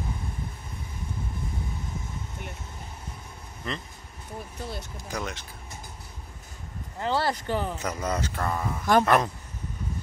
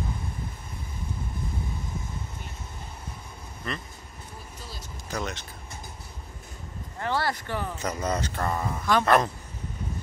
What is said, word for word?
Hm? Тележка. Тележка. Тележка. Тележка.